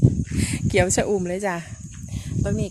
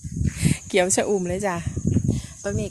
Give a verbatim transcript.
เกี่ยวชะอุ่มเลยจ้ะตรงนี้